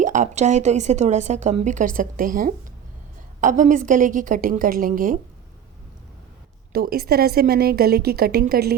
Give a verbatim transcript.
आप चाहे तो इसे थोड़ा सा कम भी कर सकते हैं। अब हम इस गले की कटिंग कर लेंगे। तो इस तरह से मैंने गले की कटिंग कर ली।